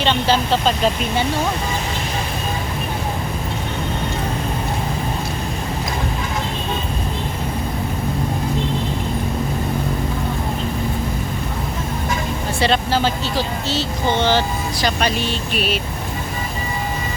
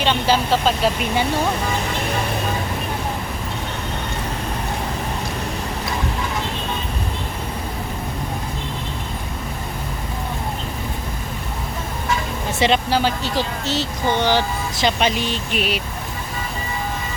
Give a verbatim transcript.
Ramdam kapag gabi na, no? Masarap na mag-ikot-ikot sa paligid.